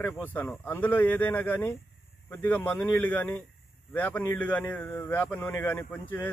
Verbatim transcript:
పోస్తాను. అందులో ఏదైనా కానీ కొద్దిగా మందు నీళ్లు కానీ వేప నీళ్లు కానీ వేప నూనె కానీ కొంచెం